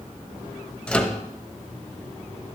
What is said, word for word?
(no speech)